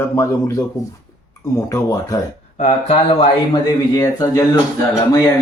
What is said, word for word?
माझ्या मुलीचा खूप मोठा वाटा आहे. काल वाईमध्ये विजयाचा जल्लोष झाला, मग या